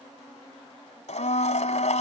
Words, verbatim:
(no speech)